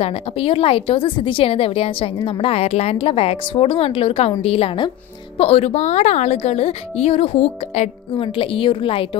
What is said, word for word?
ആണ്. അപ്പോൾ ഈ ഒരു ലൈറ്റ് ഹൗസ് സ്ഥിതി ചെയ്യുന്നത് എവിടെയാണെന്ന് വെച്ച് കഴിഞ്ഞാൽ നമ്മുടെ അയർലാൻഡിലെ വാക്സ്ഫോർഡ് എന്ന് പറഞ്ഞിട്ടുള്ള ഒരു കൗണ്ടിയിലാണ്. അപ്പോൾ ഒരുപാട് ആളുകൾ ഈ ഒരു ഹൂക്ക് എന്ന് പറഞ്ഞിട്ടുള്ള ഈ ഒരു ലൈറ്റ്